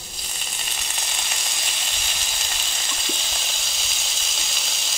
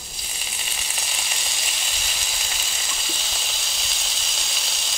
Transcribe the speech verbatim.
(no speech)